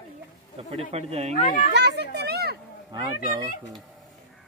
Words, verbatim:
कपड़े फट जाएंगे। जा सकते हैं? हाँ जाओ।